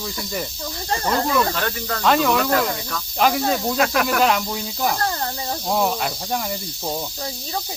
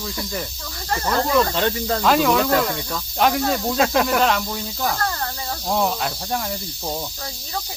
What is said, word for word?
보이신데 얼굴 가려진다는 아니 얼굴 않습니까? 아 근데 모자 때문에 잘 안 보이니까 화장을 안 해가지고 어, 아 화장 안 해도 이뻐. 이렇게